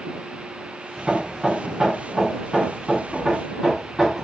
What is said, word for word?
(no speech)